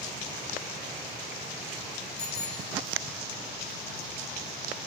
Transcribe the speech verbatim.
(no speech)